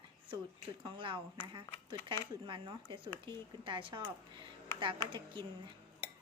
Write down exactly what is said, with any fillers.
สูตรสูตรของเรานะคะสูตรใครสูตรมันเนาะแต่สูตรที่คุณตาชอบตาก็จะกิน